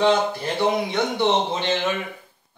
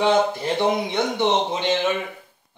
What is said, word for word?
대동연도 고래를